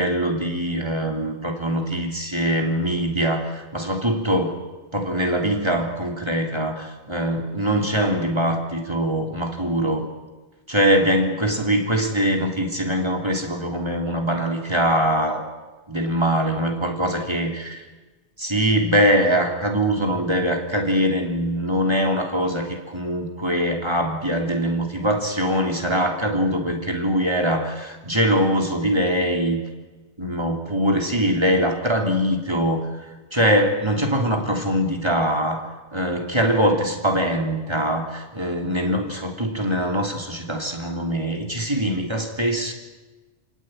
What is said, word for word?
livello di ehm, proprio notizie, media, ma soprattutto proprio nella vita concreta, eh, non c'è un dibattito maturo. Cioè, vien- questa qui- queste notizie vengono prese proprio come una banalità del male, come qualcosa che sì, beh, è accaduto, non deve accadere, non è una cosa che comunque abbia delle motivazioni, sarà accaduto perché lui era geloso di lei, mm, oppure sì, lei l'ha tradito, cioè non c'è proprio una profondità eh, che alle volte spaventa, eh, nel no- soprattutto nella nostra società, secondo me, e ci si limita spesso